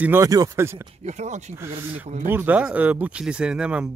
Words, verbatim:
Dino yok hocam. Burada e, bu kilisenin hemen